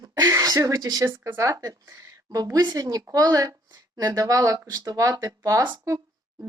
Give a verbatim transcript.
що хочу ще сказати. Бабуся ніколи не давала куштувати паску